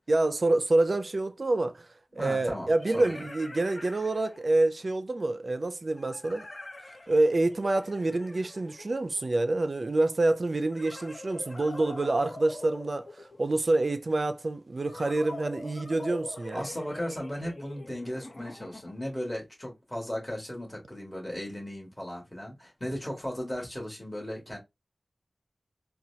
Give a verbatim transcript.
Ya sor- soracağım şey unuttum ama e, Ha, tamam, ya sor. bilmiyorum, genel genel olarak e, şey oldu mu? E, nasıl diyeyim ben sana? E, eğitim hayatının verimli geçtiğini düşünüyor musun yani? Hani üniversite hayatının verimli geçtiğini düşünüyor musun? Dolu dolu böyle arkadaşlarımla ondan sonra eğitim hayatım böyle kariyerim hani iyi gidiyor diyor musun yani? Aslına bakarsan ben hep bunu dengede tutmaya çalıştım. Ne böyle çok fazla arkadaşlarımla takılayım, böyle eğleneyim falan filan. Ne de çok fazla ders çalışayım, böyle